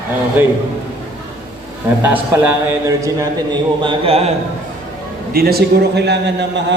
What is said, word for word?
Okay. Nataas pala ang energy natin ngayong umaga. Hindi na siguro kailangan ng mahal.